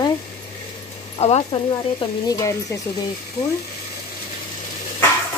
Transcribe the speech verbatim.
अब आज शनिवार है तो मिनी गई से सुबह स्कूल।